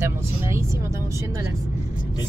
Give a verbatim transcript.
Está emocionadísimo, estamos yendo a las